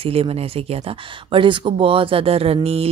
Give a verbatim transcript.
इसीलिए मैंने ऐसे किया था। बट इसको बहुत ज़्यादा रनी